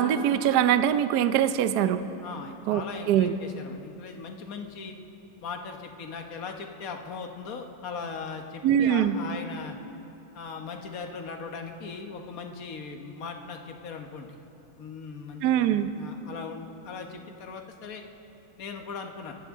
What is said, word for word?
ఉంది ఫ్యూచర్ అన్నట్టే మీకు ఎంకరేజ్ చేశారు. ఆ! చాలా ఓకే. ఎంకరేజ్ చేశారు. ఎంకరేజ్ మంచి మంచి మాటలు చెప్పి నాకెలా చెప్తే అర్థమవుతుందో అలా చెప్పి ఆ హ్మ్. ఆయన ఆహ్, మంచి దారిలో నడవడానికి ఒక మంచి మాట నాకు చెప్పారనుకోండి. హ్మ్. మంచి హ్మ్. ఆ! అలా ఉం అలా చెప్పిన తర్వాత సరే నేను కూడా అనుకున్నాను.